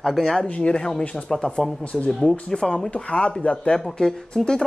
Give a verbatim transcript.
a ganhar dinheiro realmente nas plataformas com seus e-books, de forma muito rápida até, porque você não tem